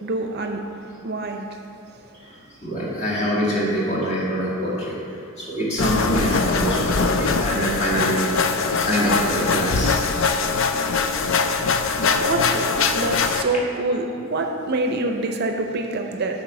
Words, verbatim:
to unwind. Well, I have recently got a lot of poetry, so it sounds like a opportunity I will finally sign up for a class. That's so cool. What made you decide to pick up that?